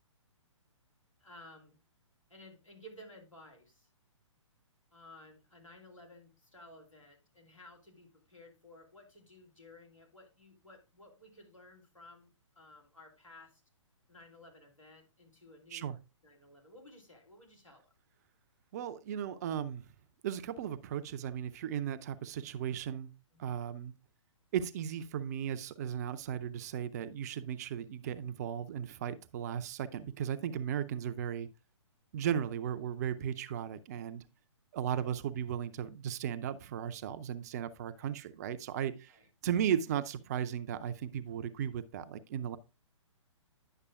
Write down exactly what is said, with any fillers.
um, and, and give them advice on a nine eleven style event and how to be prepared for it, what to do during it, what you what what we could learn from um, our past nine eleven event into a new Sure. nine eleven. What would you say? What would you tell them? Well, you know, um, there's a couple of approaches. I mean, if you're in that type of situation, Mhm. um, it's easy for me as as an outsider to say that you should make sure that you get involved and fight to the last second because I think Americans are very generally we're we're very patriotic and a lot of us will be willing to to stand up for ourselves and stand up for our country, right? So I Right. to me, it's not surprising that I think people would agree with that. Like in the